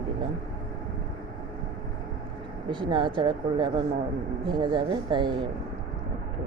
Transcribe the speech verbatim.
দিলাম। বেশি নাড়াচাড়া করলে আবার ভেঙে যাবে, তাই একটু